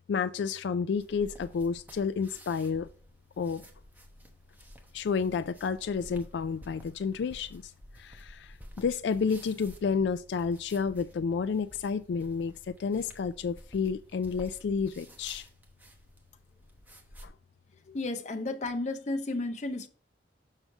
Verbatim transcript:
Matches from decades ago still inspire awe, showing that the culture isn't bound by the generations. This ability to blend nostalgia with the modern excitement makes the tennis culture feel endlessly rich. Yes, and the timelessness you mentioned is